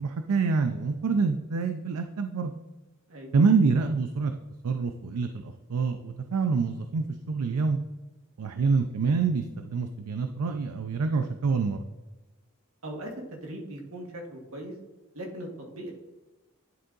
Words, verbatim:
محاكاة يعني، وفرض النتايج بالأهداف برضه. أيوه. كمان بيراقبوا سرعة التصرف وقلة الأخطاء وتفاعل الموظفين في الشغل اليومي، وأحيانا كمان بيستخدموا استبيانات رأي أو يراجعوا شكاوى المرضى. أوقات التدريب بيكون شكله كويس، لكن التطبيق